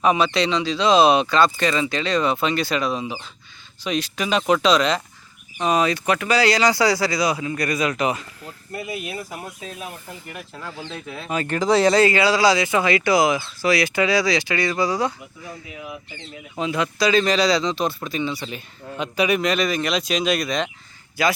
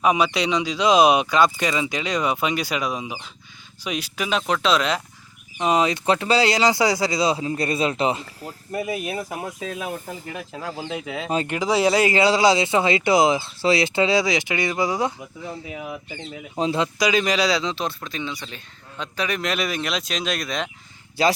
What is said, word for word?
ಮತ್ತು ಇನ್ನೊಂದಿದು crop care ಅಂತೇಳಿ fungicide ಅದೊಂದು. ಸೊ ಇಷ್ಟನ್ನು ಕೊಟ್ಟವ್ರೆ. ಇದು ಕೊಟ್ಟ ಮೇಲೆ ಏನು ಅನಿಸ್ತದೆ ಸರ್ ಇದು ನಿಮಗೆ ರಿಸಲ್ಟು? ಕೊಟ್ಟ ಮೇಲೆ ಏನು ಸಮಸ್ಯೆ ಇಲ್ಲ, ಒಟ್ಟಲ್ಲಿ ಗಿಡ ಚೆನ್ನಾಗಿ ಬಂದೈತೆ. ಗಿಡದ ಎಲೆ ಈಗ ಹೇಳಿದ್ರಲ್ಲ ಅದೆಷ್ಟೋ ಹೈಟು, ಸೊ ಎಷ್ಟಡಿ ಅದು ಎಷ್ಟಡಿ ಇರ್ಬೋದು ಅದು? ಒಂದು ಹತ್ತಡಿ ಮೇಲೆ ಒಂದು ಹತ್ತಡಿ ಮೇಲೆ ಇದೆ. ಅದನ್ನು ತೋರಿಸ್ಬಿಡ್ತೀನಿ ಇನ್ನೊಂದ್ಸಲಿ. ಹತ್ತಡಿ ಮೇಲೆ ಇದೆ, ಹಿಂಗೆಲ್ಲ ಚೇಂಜ್ ಆಗಿದೆ ಜಾಸ್ತಿ.